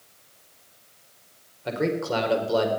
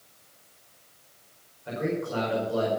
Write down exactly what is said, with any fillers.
A great cloud of blood